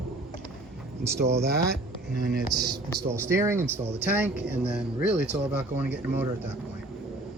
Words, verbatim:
install that, and then it's install steering, install the tank, and then really it's all about going and getting a motor at that point.